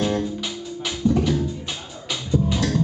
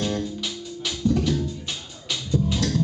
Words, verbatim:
(no speech)